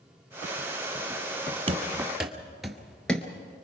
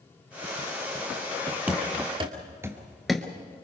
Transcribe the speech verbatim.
(no speech)